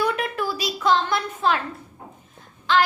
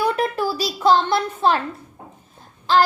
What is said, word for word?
to the common fund,